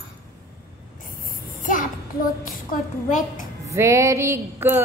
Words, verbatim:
Chapter got wet. Very good.